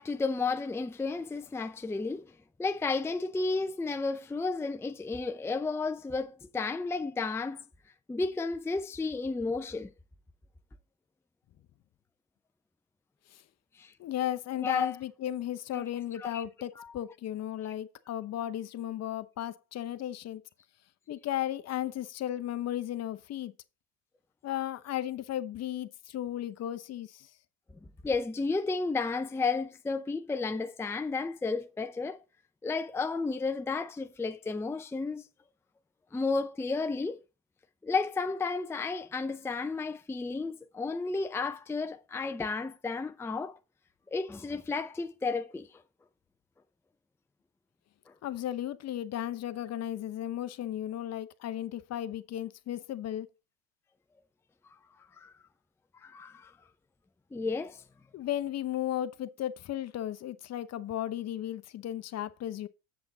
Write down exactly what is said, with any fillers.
to the modern influences naturally. Like identity is never frozen, it e- evolves with time, like dance becomes history in motion. Yes, and dance became historian without textbook, you know, like our bodies remember past generations. We carry ancestral memories in our feet. Uh, identify breeds through legacies. Yes, do you think dance helps the people understand themselves better? Like a mirror that reflects emotions more clearly? Like sometimes I understand my feelings only after I dance them out. It's reflective therapy. Absolutely, dance recognizes emotion, you know, like identify becomes visible Yes. when we move out with that filters. It's like a body reveals hidden chapters. You